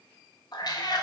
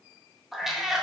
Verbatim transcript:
(no speech)